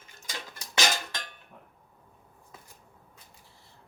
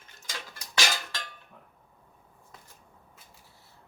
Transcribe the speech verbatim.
Voilà.